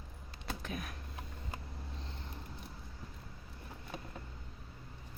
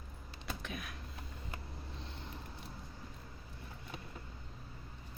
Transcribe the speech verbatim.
Okay.